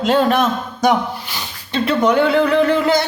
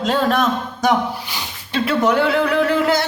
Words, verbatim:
เร็วน้องน้องจุ๊บจุ๊บบอกเร็วเร็วเร็วเร็วเร็ว